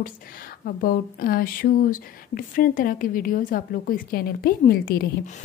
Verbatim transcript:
About shoes, different तरह की videos आप लोग को इस चैनल पे मिलती रहे।